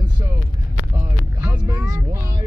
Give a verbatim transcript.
So, uh, husbands, wives.